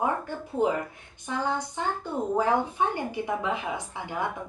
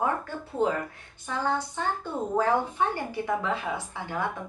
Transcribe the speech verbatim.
or ke poor. Salah satu well fund yang kita bahas adalah tentang